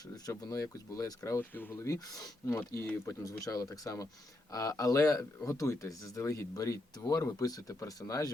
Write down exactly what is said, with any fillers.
щоб воно якось було яскраво тобі в голові, от, і потім звучало так само. А, але готуйтесь, заздалегідь, беріть твор, виписуйте персонажів.